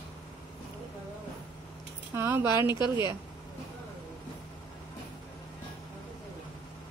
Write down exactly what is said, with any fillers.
हाँ बाहर निकल गया।